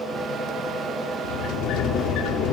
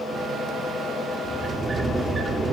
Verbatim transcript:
(no speech)